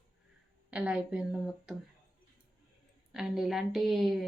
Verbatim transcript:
ఎలా అయిపోయిందో మొత్తం. అండ్ ఇలాంటి